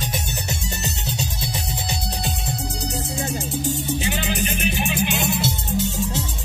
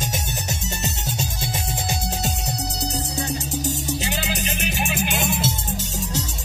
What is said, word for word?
(no speech)